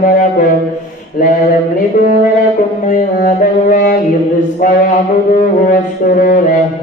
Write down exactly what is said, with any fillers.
لكم لا يملكون لكم من الله الرزق واعبدوه واشكروا له